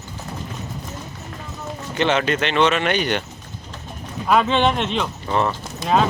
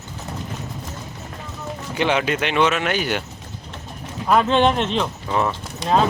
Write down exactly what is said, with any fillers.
કેટલા અઢી ત્રણ ઓરન આવી છે? આ બે જાતે થયો. હા ને આ